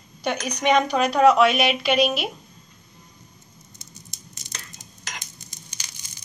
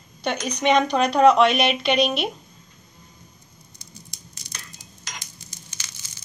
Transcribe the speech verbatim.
तो इसमें हम थोड़ा थोड़ा ऑयल ऐड करेंगे।